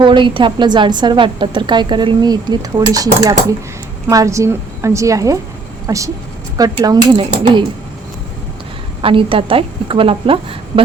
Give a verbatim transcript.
थोडं इथे आपलं जाडसर वाटतं तर काय करेल मी इथली थोडीशी ही आपली मार्जिन जी आहे अशी कट लावून घेणे घेईल आणि त्यात इक्वल आपला